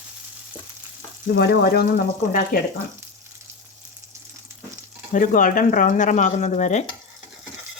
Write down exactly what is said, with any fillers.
ഇതുപോലെ ഓരോന്നും നമുക്ക് ഉണ്ടാക്കിയെടുക്കാം. ഒരു ഗോൾഡൻ ബ്രൗൺ നിറമാകുന്നത് വരെ